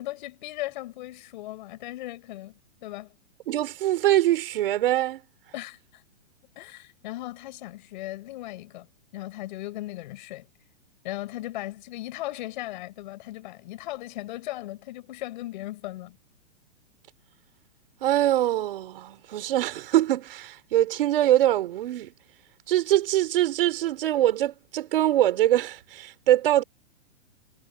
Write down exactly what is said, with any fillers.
东西逼着上不会说嘛，但是可能对吧？你就付费去学呗。然后他想学另外一个，然后他就又跟那个人睡，然后他就把这个一套学下来，对吧？他就把一套的钱都赚了，他就不需要跟别人分了。哎呦，不是，有听着有点无语。这这这这这是这我这这跟我这个的道德